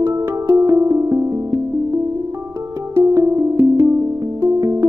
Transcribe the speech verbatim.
(no speech)